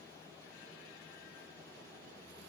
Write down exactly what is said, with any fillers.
(no speech)